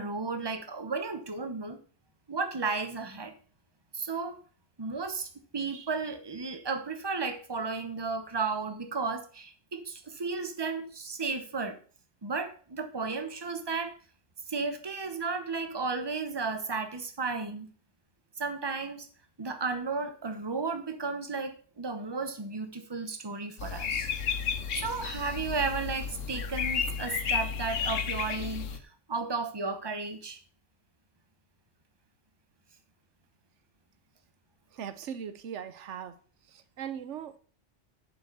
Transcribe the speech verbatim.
road, like when you don't know what lies ahead. So most people uh, prefer like following the crowd because it feels then safer. But the poem shows that safety is not like always uh, satisfying. Sometimes the unknown road becomes like the most beautiful story for us. So, have you ever like taken a step that are purely out of your courage? Absolutely, I have. And you know,